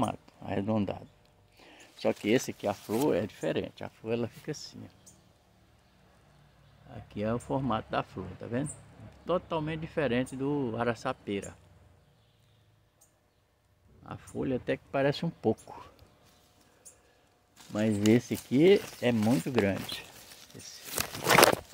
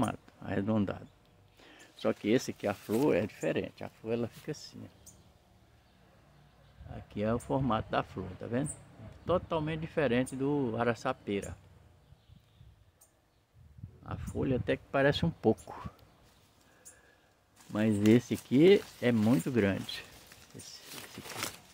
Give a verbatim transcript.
mato, arredondado. Só que esse aqui, a flor, é diferente. A flor ela fica assim. Aqui é o formato da flor, tá vendo? Totalmente diferente do araçapeira. A folha até que parece um pouco. Mas esse aqui é muito grande. Esse aqui.